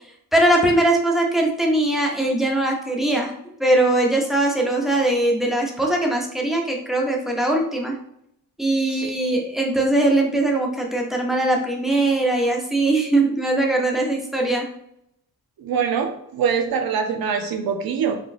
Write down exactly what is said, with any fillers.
Pero la primera esposa que él tenía, él ya no la quería, pero ella estaba celosa de, de la esposa que más quería, que creo que fue la última. Sí. Y entonces él empieza como que a tratar mal a la primera y así. Me vas a acordar de esa historia. Bueno, puede estar relacionado así un poquillo.